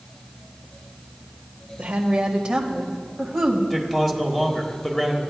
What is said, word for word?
The Henrietta Temple? For whom? Dick paused no longer, but ran